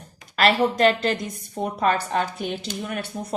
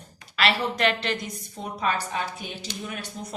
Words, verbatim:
I hope that uh, these four parts are clear to you. Let's move forward.